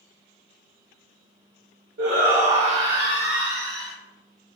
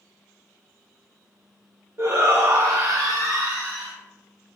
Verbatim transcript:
(no speech)